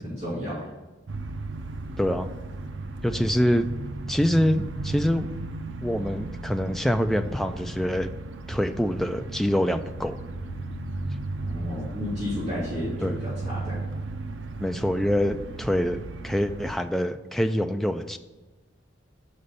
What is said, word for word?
很重要。对啊，尤其是其实其实我们可能现在会变胖，就是因为腿部的肌肉量不够。哦，因为基础代谢就比较差，这样。没错，因为腿可以含的可以拥有的